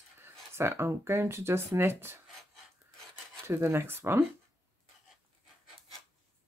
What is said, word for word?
So I'm going to just knit to the next one.